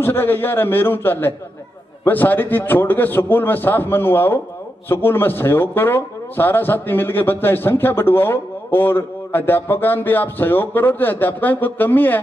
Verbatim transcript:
रहे यार मेरू चल भाई सारी चीज छोड़ के स्कूल में साफ मनु आओ, स्कूल में सहयोग करो, सारा साथी मिलके बच्चा की संख्या बढ़वाओ और अध्यापकान भी आप सहयोग करो। जो अध्यापकान कोई कमी है